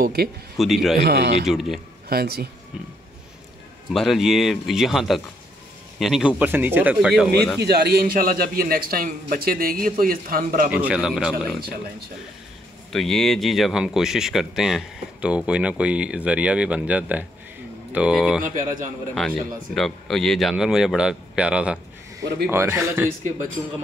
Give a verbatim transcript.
Okay खुद ही drive हाँ, ये जुड़ जाए। हाँ जी बहरहाल ये यहाँ तक यानी कि ऊपर से नीचे तक फटा हुआ है। उम्मीद की जा रही है इंशाल्लाह जब ये नेक्स्ट टाइम बच्चे देगी तो ये स्थान बराबर हो जाएगा बराबर इंशाल्लाह इंशाल्लाह। तो ये जी जब हम कोशिश करते हैं तो कोई ना कोई ज़रिया भी बन जाता है। तो कितना प्यारा जानवर है। हाँ जी डॉक्टर ये जानवर मुझे बड़ा प्यारा था और अभी माशाल्लाह जो इसके बच्चों का